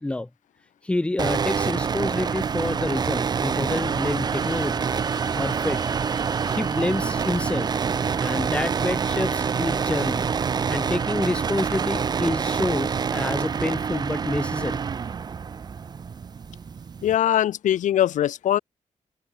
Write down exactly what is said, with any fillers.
love. He re- uh, takes responsibility for the result. He doesn't blame technology or fate. He blames himself, and that faith shapes his journey. And taking responsibility is shows as a painful but necessary. Yeah, and speaking of response,